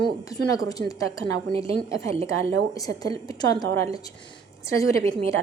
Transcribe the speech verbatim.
ብዙ ነገሮች እንድታከናውንልኝ እፈልጋለሁ ስትል ብቻዋን ታወራለች። ስለዚህ ወደ ቤት መሄድ